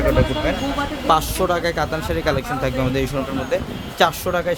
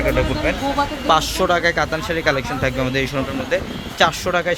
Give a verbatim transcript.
পাঁচশো টাকায় কাতান শাড়ি কালেকশন থাকবে আমাদের এই শোরুমটার মধ্যে। চারশো টাকায়